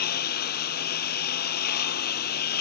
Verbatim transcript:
(no speech)